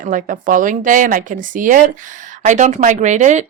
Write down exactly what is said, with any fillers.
like the following day and I can see it. I don't migrate it